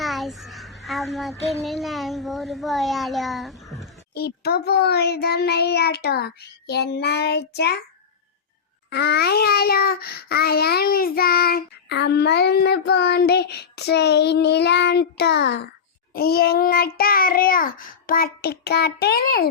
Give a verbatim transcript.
അമ്മക്ക് ഇനി നിലമ്പൂർ പോയാലോ? ഇപ്പൊ പോയതൊന്നല്ലോ. എന്നാ വെച്ച ഹായ് ഹലോ ആരാ മിസാൻ? അമ്മ ഇന്ന് പോണ്ട് ട്രെയിനിലാണ് ട്ടോ. എങ്ങോട്ടാ അറിയോ? പട്ടിക്കാട്ടേന്.